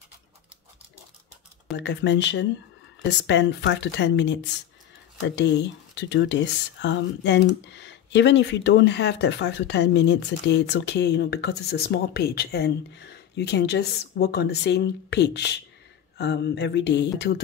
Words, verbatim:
Like I've mentioned, I spend five to ten minutes a day to do this. Um, and even if you don't have that five to ten minutes a day, it's okay, you know, because it's a small page and you can just work on the same page um, every day until the